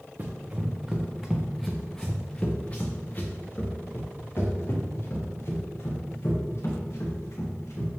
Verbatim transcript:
(no speech)